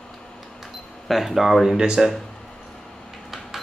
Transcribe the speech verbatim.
này đo điện đê xê